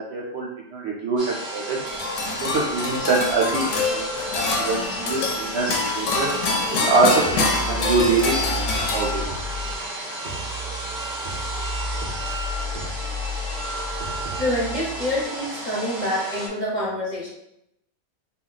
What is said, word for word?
Therefore, you know, reduce and prevent social means and early when serious illness later is also when you living more. Preventive care keeps coming back into the conversation.